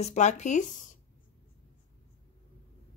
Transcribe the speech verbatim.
this black piece.